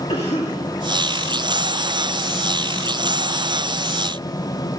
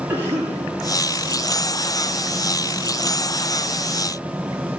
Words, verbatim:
(no speech)